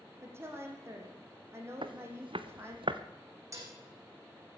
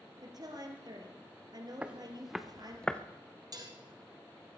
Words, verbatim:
Until I'm through, I know what my niece's crimes are.